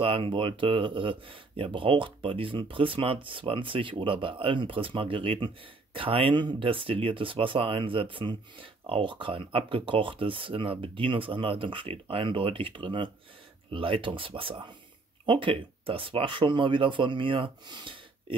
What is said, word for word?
sagen wollte, äh, ihr braucht bei diesen Prisma zwanzig oder bei allen Prisma-Geräten kein destilliertes Wasser einsetzen, auch kein abgekochtes. In der Bedienungsanleitung steht eindeutig drin Leitungswasser. Okay, das war schon mal wieder von mir.